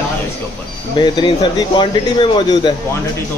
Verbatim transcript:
इसके ऊपर। बेहतरीन सर जी, क्वांटिटी में मौजूद है? क्वांटिटी तो